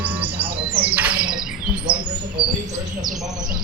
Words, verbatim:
Vice President, opening first na sumama sa